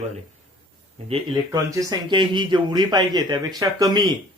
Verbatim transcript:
म्हणजे इलेक्ट्रॉनची संख्या ही जेवढी पाहिजे त्यापेक्षा कमी